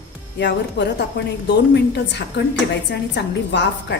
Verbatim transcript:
यावर परत आपण एक दोन मिनटं झाकण ठेवायचं आणि चांगली वाफ काढ